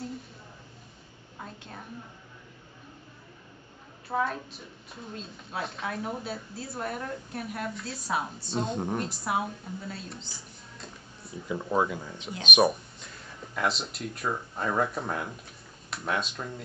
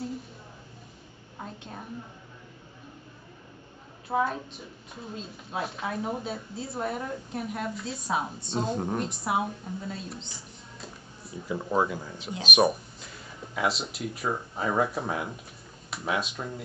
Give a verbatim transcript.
I can try to, to read. Like, I know that this letter can have this sound, so mm-hmm. which sound I'm gonna use. You can organize it. Yes. So, as a teacher, I recommend mastering the